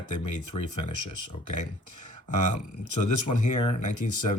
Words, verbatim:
They made three finishes, okay? Um, so this one here, nineteen seventy.